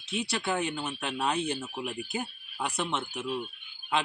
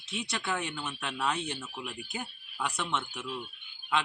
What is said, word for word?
ಕೀಚಕ ಎನ್ನುವಂಥ ನಾಯಿಯನ್ನು ಕೊಲ್ಲೋದಕ್ಕೆ ಅಸಮರ್ಥರು.